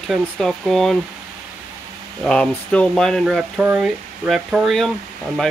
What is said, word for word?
ten stuff going. Um, still mining Raptorium, Raptorium on my